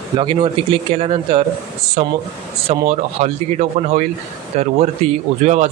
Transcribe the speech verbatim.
Log इनवरती click केल्यानंतर समो समोर हॉल तिकीट ओपन होईल. तर वरती उजव्या बाजू